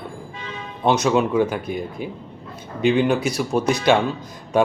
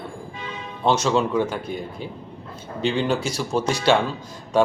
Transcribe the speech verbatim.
অংশগ্রহণ করে থাকি আর কি। বিভিন্ন কিছু প্রতিষ্ঠান তারা